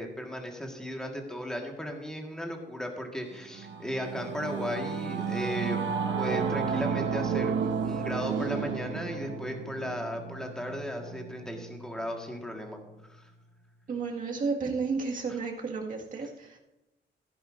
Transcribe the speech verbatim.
permanece así durante todo el año, para mí es una locura porque eh, acá en Paraguay eh, puede tranquilamente hacer un grado por la mañana y después por la, por la tarde hace treinta y cinco grados sin problema. Bueno, eso depende en qué zona de Colombia estés.